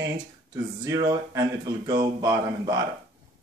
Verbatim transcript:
change to zero and it will go bottom and bottom.